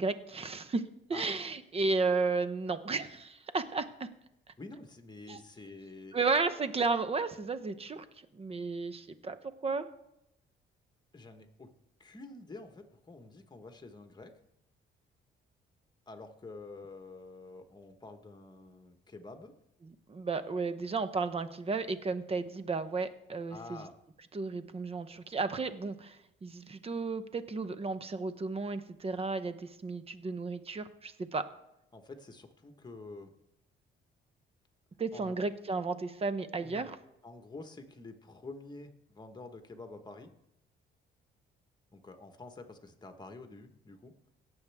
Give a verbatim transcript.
Grec et heu, non. Oui, non, mais c'est mais c'est Mais ouais, c'est clairem ouais, c'est ça, c'est turc, mais je sais pas pourquoi. J'en ai aucune idée, en fait, pourquoi on dit qu'on va chez un grec alors qu'on parle d'un kebab. Bah, ouais, déjà, on parle d'un kebab et comme tu as dit, bah, ouais, heu, c'est Ah! plutôt répandu en Turquie. Après, bon, ils disent plutôt peut-être l'o l'Empire ottoman et cetera, il y a des similitudes de nourriture, je sais pas. En fait, c'est surtout que Peut-être c'est un en grec qui a inventé ça, mais ailleurs. ouais, en gros, c'est que les premiers vendeurs de kebab à Paris donc heu, en France, hein, parce que c'était à Paris au début, du coup.